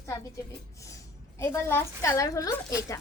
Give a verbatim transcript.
চাবি চুবি। এবার last colour হলো এটা,